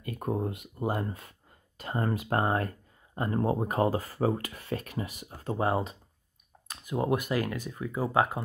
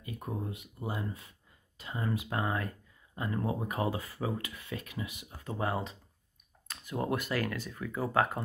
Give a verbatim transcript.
equals length times by, and what we call the throat thickness of the weld. So what we're saying is if we go back on